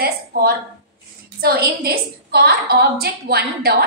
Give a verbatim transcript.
as core. So in this core object one dot